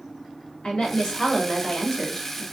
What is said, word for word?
I met Miss Hallam as I entered.